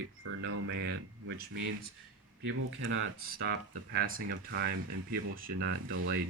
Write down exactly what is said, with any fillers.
for no man, which means people cannot stop the passing of time and people should not delay